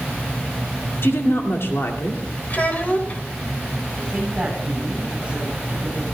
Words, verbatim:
She did not much like it. Take that to me.